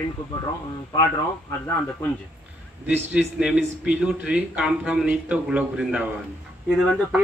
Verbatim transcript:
This tree's name is Pilu tree, come from Nitya Golok Vrindavan.